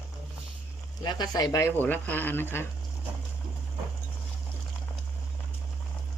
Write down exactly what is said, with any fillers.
แล้วก็ใส่ใบโหระพานะคะ